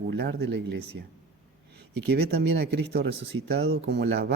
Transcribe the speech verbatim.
de la Iglesia, y que ve también a Cristo resucitado como la